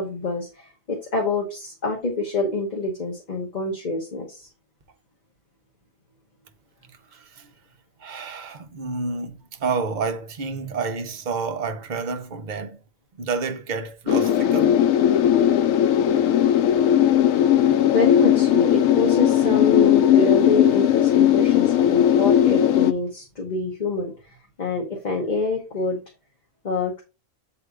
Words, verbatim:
Buzz. It's about s- artificial intelligence and consciousness. Mm, oh, I think I saw a trailer for that. Does it get philosophical? Very much so. It poses some really interesting questions about what it means to be human and if an A I could uh,